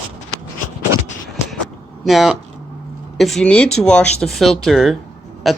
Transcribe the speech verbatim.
Now, if you need to wash the filter at